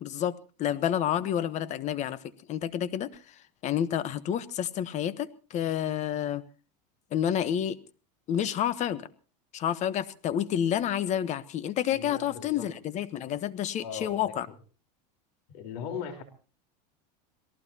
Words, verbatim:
بالظبط، لا في بلد عربي ولا في بلد اجنبي على فكره، انت كده كده يعني انت هتروح تسيستم حياتك آه، ان انا ايه، مش هعرف ارجع، مش هعرف ارجع في التوقيت اللي انا عايزه ارجع فيه. انت كده كده لا هتعرف تنزل بالظبط. اجازات، من الاجازات ده شيء شيء اه واقع. لكن اللي هم